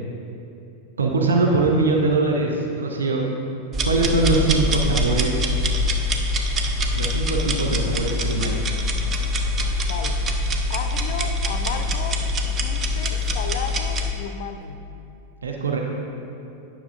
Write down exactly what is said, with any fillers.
concursando por un millón de dólares, Rocío. ¿Cuáles son los cinco sabores? Los cinco tipos de sabores que hay. Agrio, amargo, dulce, salado y humano. Es correcto.